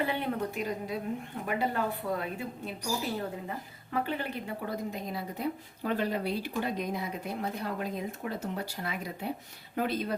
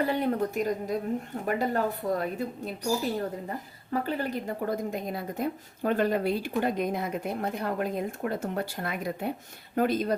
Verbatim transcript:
ನಿಮಗೆ ಗೊತ್ತಿರೋದ್ರಿಂದ bundle of ಇದು protein ಇರೋದ್ರಿಂದ ಮಕ್ಕಳುಗಳಿಗೆ ಇದನ್ನ ಕೊಡೋದ್ರಿಂದ ಏನಾಗುತ್ತೆ, ಅವುಗಳ ವೆಯ್ಟ್ ಕೂಡ ಗೇನ್ ಆಗುತ್ತೆ ಮತ್ತು ಅವುಗಳಿಗೆ ಹೆಲ್ತ್ ಕೂಡ ತುಂಬ ಚೆನ್ನಾಗಿರುತ್ತೆ ನೋಡಿ. ಇವಾಗ